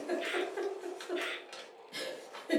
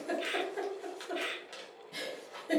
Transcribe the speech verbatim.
(no speech)